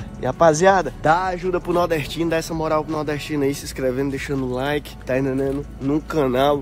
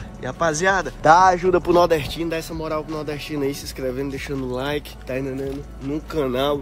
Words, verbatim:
E rapaziada, dá ajuda pro nordestino, dá essa moral pro nordestino aí, se inscrevendo, deixando um like, tá entendendo? No canal.